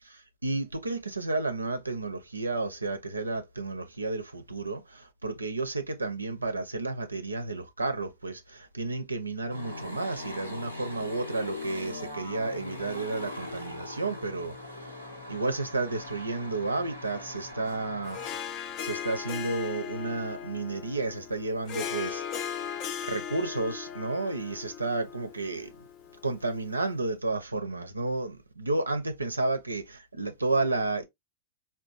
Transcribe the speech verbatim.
¿Y tú crees que esta sea la nueva tecnología, o sea, que sea la tecnología del futuro? Porque yo sé que también para hacer las baterías de los carros, pues tienen que minar mucho más y de alguna forma u otra lo que se quería evitar era la contaminación, pero igual se está destruyendo hábitats, se está, se está haciendo una minería, se está llevando pues recursos, ¿no? Y se está como que contaminando de todas formas, ¿no? Yo antes pensaba que la- toda la